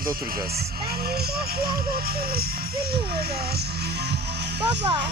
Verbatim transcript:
Oturacağız. Ben Migros'larda oturmak istemiyorum. Baba.